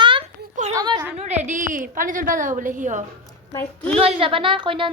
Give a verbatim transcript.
আমাৰ ধুনু ৰেডি পানী জ্বলবা যাব বোলে সিও নুনু আজি যাবা না কইনা